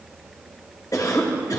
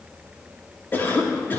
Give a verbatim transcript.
(no speech)